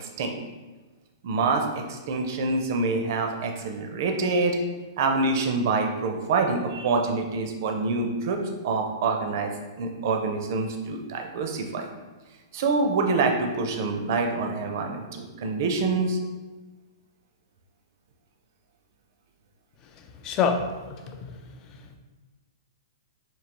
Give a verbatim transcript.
extinct. Mass extinctions may have accelerated evolution by providing opportunities for new groups of organized organisms to diversify. So, would you like to put some light on environmental conditions? Sure.